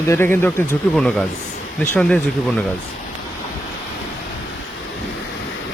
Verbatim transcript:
এটা কিন্তু একটা ঝুঁকিপূর্ণ কাজ, নিঃসন্দেহে ঝুঁকিপূর্ণ কাজ।